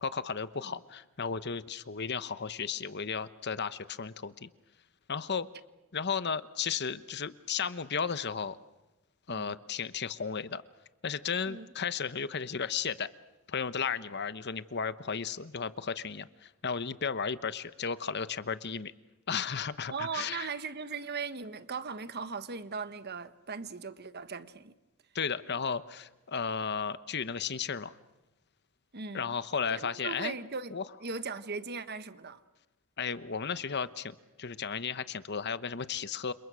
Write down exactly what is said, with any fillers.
高考考的又不好，然后我就说我一定要好好学习，我一定要在大学出人头地。然后，然后呢，其实就是下目标的时候，呃，挺挺宏伟的，但是真开始的时候又开始有点懈怠。朋友都拉着你玩你说你不玩又不好意思，就好像不合群一样。然后我就一边玩一边学，结果考了个全班第一名。哦，那还是就是因为你们高考没考好，所以你到那个班级就比较占便宜。对的，然后呃就有那个心气儿嘛。嗯，然后后来发现，哎，我有奖学金啊什么的。哎，我们那学校挺就是奖学金还挺多的，还要跟什么体测。